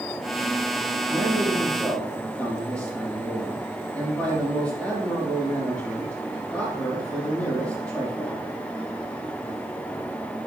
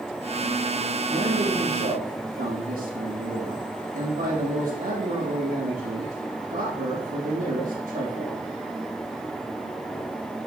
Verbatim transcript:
Memory himself had come this time again, and by the most admirable management got her for the nearest trifle.